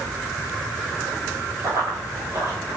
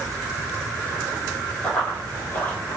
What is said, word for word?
(no speech)